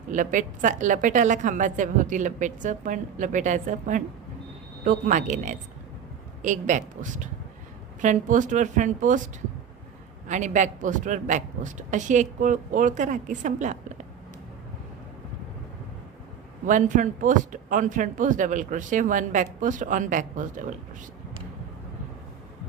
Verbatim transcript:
लपेटचा लपेटाला खांबाच्या भोवती लपेटचं पण लपेटायचं पण टोक मागे न्यायचं. एक बॅक पोस्ट, फ्रंट पोस्टवर फ्रंट पोस्ट आणि बॅक पोस्टवर बॅक पोस्ट अशी एक ओळ ओळ करा की संपलं आपलं. One front post on front post double crochet, one back post on back post double crochet.